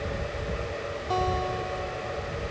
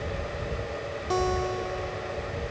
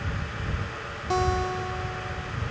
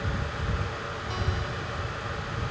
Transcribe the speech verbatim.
(no speech)